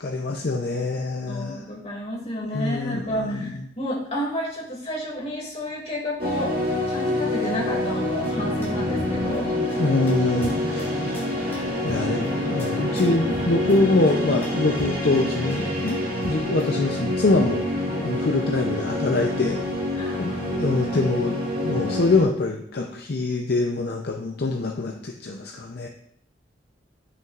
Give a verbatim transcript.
かりますよね。そう、かかりますようね。なんか、ん。もうあんまりちょっと最初にそういう計画をちゃんと立ててなかったのも反省なんですけど。うん。いや、でも、うち、僕も、まあ、僕とその、じ私のその妻もあのフルタイムで働いてうんでも、もうそれでもやっぱり学費でもなんかどんどんなくなっていっちゃいますからね。